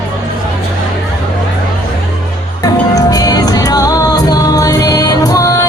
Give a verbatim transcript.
(no speech)